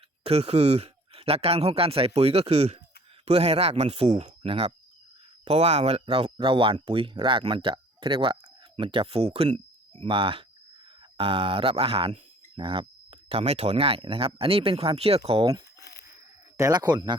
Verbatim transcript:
คือคือหลักการของการใส่ปุ๋ยก็คือเพื่อให้รากมันฟูนะครับเพราะว่าเราเราหว่านปุ๋ยรากมันจะเขาเรียกว่ามันจะฟูขึ้นมาอ่ารับอาหารนะครับทำให้ถอนง่ายนะครับอันนี้เป็นความเชื่อของแต่ละคนนะ